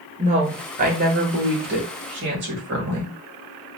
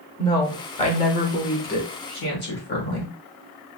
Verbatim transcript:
"No, I never believed it," she answered firmly.